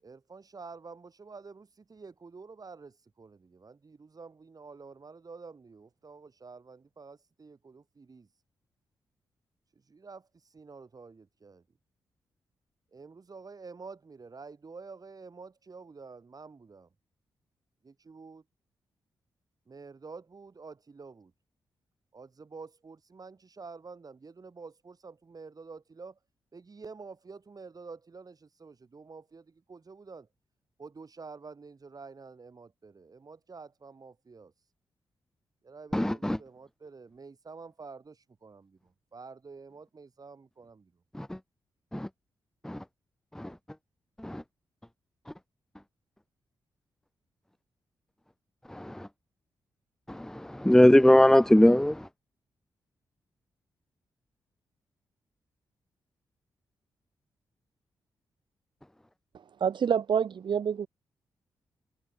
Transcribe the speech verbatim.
عرفان شهروند باشه باید امروز سیت یک و دو رو بررسی کنه دیگه. من دیروزم این آلارمه رو دادم دیگه، گفتم آقا شهروندی فقط سیت یک و دو فریز. چجوری رفتی سینا رو تارگت کردی؟ امروز آقای عماد میره. رای دوهای آقای عماد کیا بودن؟ من بودم، یکی بود مرداد بود، آتیلا بود. آدز باسپورسی من که شهروندم، یه دونه باسپورسم تو مرداد آتیلا، بگی یه مافیا تو مرداد آتیلا نشسته باشه، دو مافیا دیگه کجا بودن با دو شهروند اینجا رای ندن عماد بره؟ عماد که حتما مافیاست. یه رای بده عماد بره. میثم هم فرداش میکنم بیرون، فردای عماد میثم هم میکنم بیرون. دادی به من آتیلا؟ آتیلا باگی بیا بگو.